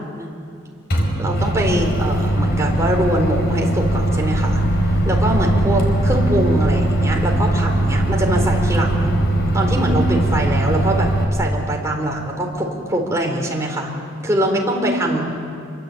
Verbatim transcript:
เราต้องไปเอ่อเหมือนกับว่ารวนหมูให้สุกก่อนใช่ไหมคะแล้วก็เหมือนพวกเครื่องปรุงอะไรอย่างเงี้ยแล้วก็ผักเนี้ยมันจะมาใส่ทีหลังตอนที่เหมือนเราปิดไฟแล้วแล้วก็แบบใส่ลงไปตามหลังแล้วก็คลุกๆอะไรอย่างงี้ใช่ไหมคะคือเราไม่ต้องไปท